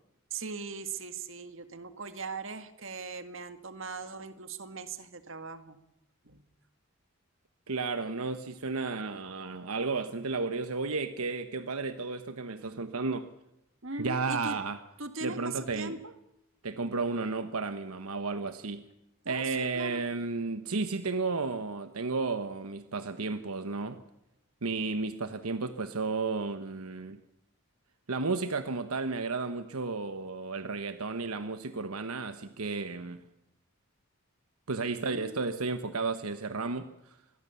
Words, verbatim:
Sí, sí, sí, yo tengo collares que me han tomado incluso meses de trabajo. Claro, no, sí suena a algo bastante laborioso. Oye, qué, qué padre todo esto que me estás contando. Ujú. ¿Y tú, Ya tú de tienes pronto pasatiempo? te, te compro uno, ¿no? Para mi mamá o algo así. Ah, sí, claro. Eh, sí, sí, tengo, tengo mis pasatiempos, ¿no? Mi, mis pasatiempos pues son la música como tal, me agrada mucho el reggaetón y la música urbana, así que pues ahí está, estoy, estoy enfocado hacia ese ramo.